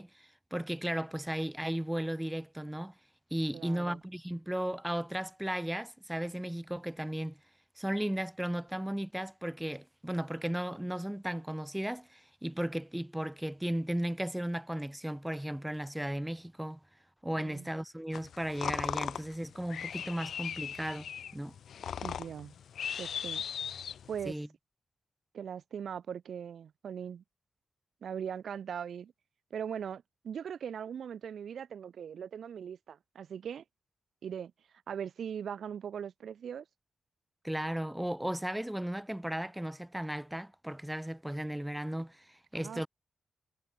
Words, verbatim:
porque claro, pues hay, hay vuelo directo, ¿no? Y, y no van, Claro. por ejemplo, a otras playas, ¿sabes? De México que también son lindas, pero no tan bonitas porque, bueno, porque no, no son tan conocidas y porque, y porque tien- tendrán que hacer una conexión, por ejemplo, en la Ciudad de México o en Estados Unidos para llegar allá. Entonces es como un poquito más complicado, ¿no? Ya, pues sí. Pues Sí. qué lástima porque, jolín, me habría encantado ir. Pero bueno, yo creo que en algún momento de mi vida tengo que ir, lo tengo en mi lista, así que iré. A ver si bajan un poco los precios. Claro, o, o sabes, bueno, una temporada que no sea tan alta, porque sabes, pues en el verano esto Ah,